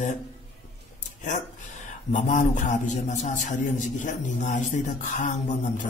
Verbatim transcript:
Mama Lukrabi Masa Sarian Ziki Ningai State Kang Bongamtra